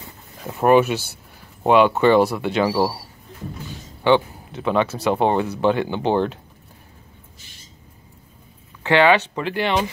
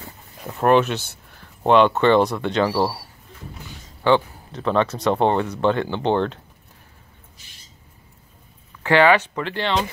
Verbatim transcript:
the ferocious wild quails of the jungle. Oh, just about knocks himself over with his butt hitting the board. Cash, put it down.